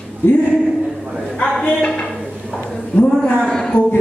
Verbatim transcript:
Iya. Adik. Lu nak